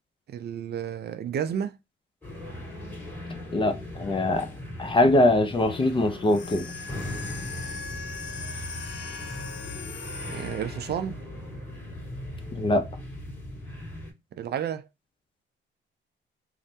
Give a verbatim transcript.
ال- الجزمة. لا، هي حاجة شبه وسيلة مواصلات كده. آه، الحصان. لا. العجلة.